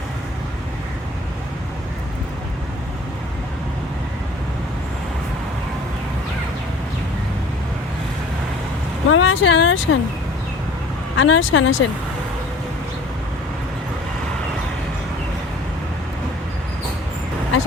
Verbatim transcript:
মামা আসেন, আনারস খান, আনারস খান, আসেন।